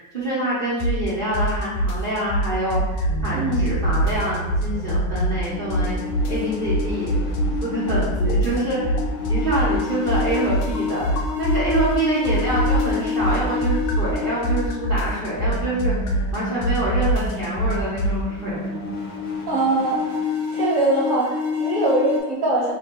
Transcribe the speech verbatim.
就是它根据饮料的含糖量还有含脂肪量进行分类，分为 A B C D 四个等级，就是以上你说的 A 和 B 的。但是 A 和 B 的饮料就很少，要么就是水，要么就是苏打水，要么就是完全没有任何甜味的那种水。呃，这个的话，其实有一个挺搞笑。